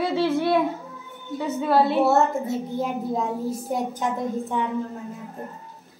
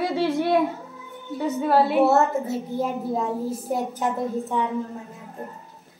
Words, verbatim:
दीजिए दिवाली बहुत घटिया दिवाली, इससे अच्छा तो हिसार में मनाते।